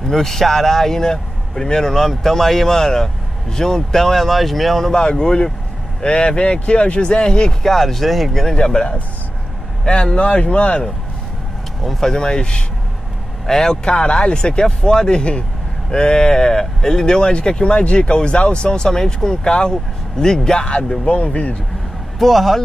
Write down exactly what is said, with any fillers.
Meu xará aí, né? Primeiro nome. Tamo aí, mano. Juntão é nós mesmo no bagulho. É, vem aqui, ó, José Henrique, cara. José Henrique, grande abraço. É nós, mano. Vamos fazer mais... É, o caralho, isso aqui é foda, hein? É, ele deu uma dica aqui, uma dica. Usar o som somente com o carro ligado. Bom vídeo. Porra, olha